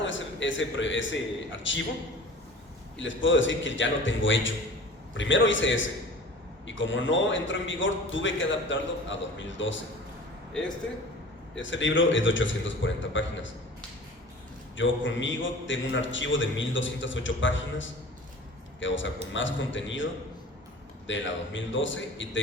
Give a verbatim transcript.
ese, ese, ese archivo y les puedo decir que ya lo tengo hecho. Primero hice ese y como no entró en vigor tuve que adaptarlo a dos mil doce. Este, ese libro es de ochocientas cuarenta páginas. Yo conmigo tengo un archivo de mil doscientas ocho páginas, que, o sea, con más contenido de la dos mil doce, y tengo